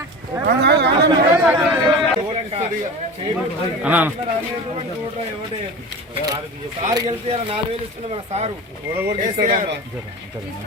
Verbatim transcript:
sir గెలిస్తే నాలుగు వేలు ఇస్తున్నా మన సారు